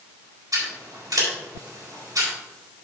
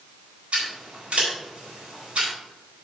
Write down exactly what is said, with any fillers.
(no speech)